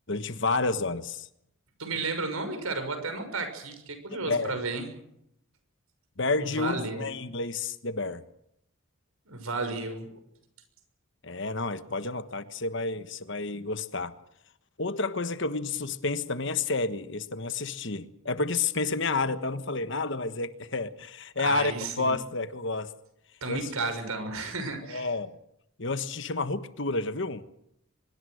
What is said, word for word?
durante várias horas. Tu me lembra o nome, cara? Eu vou até anotar aqui, fiquei The curioso pra Bear. ver, hein? Bear Grylls, né, Valeu, em inglês, The Bear. valeu. É, não, mas pode anotar que você vai, você vai gostar. Outra coisa que eu vi de suspense também é série. Esse também eu assisti. É porque suspense é minha área, tá? Eu não falei nada, mas é, é, é a área Aí que eu gosto, sim. é que eu gosto. Eu Tamo em casa, assisti, então. é, eu assisti, chama Ruptura, já viu?